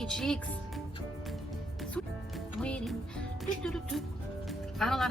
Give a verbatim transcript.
Jigs. I'm waiting. Final